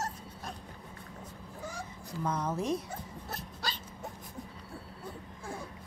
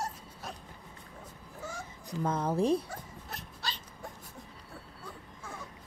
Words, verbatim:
Molly.